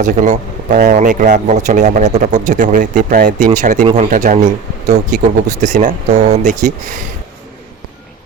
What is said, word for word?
যেগুলো প্রায় অনেক রাত বলা চলে, আবার এতটা পথ যেতে হবে, প্রায় তিন সাড়ে তিন ঘন্টা জার্নি। তো কি করব বুঝতেছি না, তো দেখি